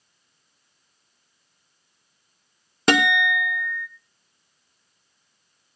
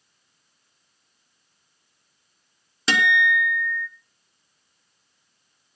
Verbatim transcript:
(no speech)